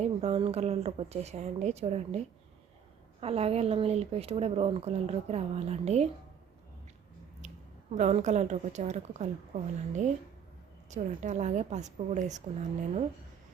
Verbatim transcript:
Brown కలర్లోకి వచ్చేసాయండి చూడండి. అలాగే అల్లం వెల్లుల్లి పేస్ట్ కూడా బ్రౌన్ కలర్లోకి రావాలండి. బ్రౌన్ కలర్లోకి వచ్చే వరకు కలుపుకోవాలండి చూడండి. అలాగే పసుపు కూడా వేసుకున్నాను నేను.